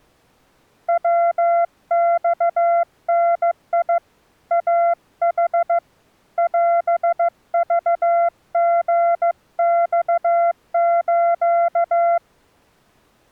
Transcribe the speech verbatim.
(no speech)